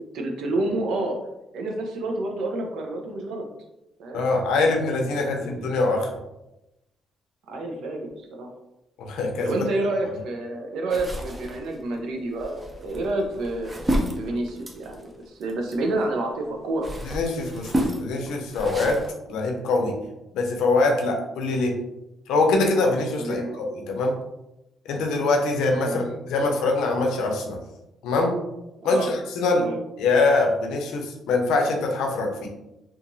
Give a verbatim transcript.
تل تلومه آه، لإن في نفس الوقت برضه أغلب قراراته مش غلط، فاهم؟ اه عيل ابن لذينه كانت في الدنيا واخره. عيل فاجر الصراحة. طب أنت إيه رأيك في إيه رأيك في بما إنك مدريدي بقى، إيه رأيك في في فينيسيوس يعني بس بس بعيدا عن العاطفة كورة؟ فينيسيوس بص فينيسيوس في اوقات لعيب قوي، بس في اوقات لا. قول لي ليه؟ هو كده كده فينيسيوس لعيب قوي تمام. انت دلوقتي زي مثلا زي ما اتفرجنا على ماتش ارسنال تمام. ماتش ارسنال يا فينيسيوس ما ينفعش انت تحفرك فيه.